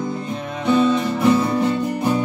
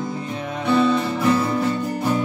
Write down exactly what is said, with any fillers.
(no speech)